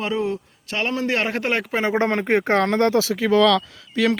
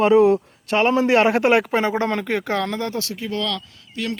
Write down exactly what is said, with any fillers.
వారు చాలామంది అర్హత లేకపోయినా కూడా మనకు యొక్క అన్నదాత సుఖీభవ పిఎం